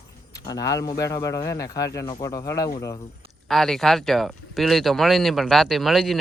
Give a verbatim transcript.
અને હાલ હું બેઠો બેઠો છે ને ખારચરનો કોટો ચડાવું રહ્યો છું. આ રી ખારચર પીળી તો મળી નહીં પણ રાતે મળી જ